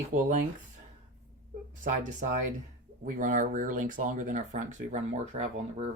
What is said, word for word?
Equal length, side to side. We run our rear links longer than our front because we run more travel on the rear